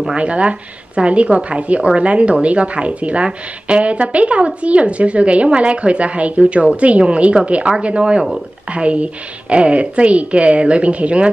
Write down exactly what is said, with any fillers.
買㗎啦，就係、是、呢個牌子 Orlando 呢個牌子啦。誒、呃、就比較滋潤少少嘅，因為咧佢就係叫做即係用呢個嘅 argan oil 係誒、呃、即係嘅裏邊其中一